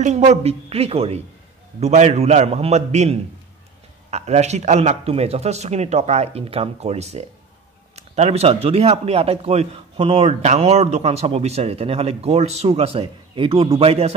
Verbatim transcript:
হোল্ডিংবোৰ বিক্ৰী কৰি ডুবাইৰ ৰুলাৰ মোহাম্মদ বিন ৰাছিদ আল মাকতুমে যথেষ্টখিনি টকা ইনকাম কৰিছে তাৰ পিছত যদিহে আপুনি আটাইতকৈ সোণৰ ডাঙৰ দোকান চাব বিচাৰে তেনেহলে গোল্ড চুক আছে এইটো ডুবাইতে আছে